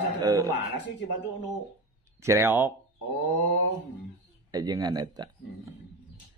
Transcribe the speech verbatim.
Uh, mana sih Cibatu nu Cireok. Oh, hmm. Ajengan eta. Hmm.